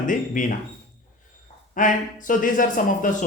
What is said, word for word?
the Veena. And so these are some of the